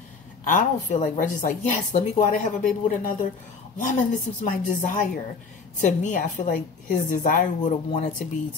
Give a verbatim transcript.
I don't feel like Reggie's like, yes, let me go out and have a baby with another woman. This is my desire. To me, I feel like his desire would have wanted to be